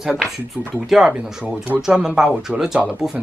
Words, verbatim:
在去读读第二遍的时候，我就会专门把我折了角的部分